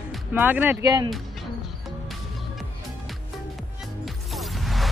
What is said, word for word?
Magnet again.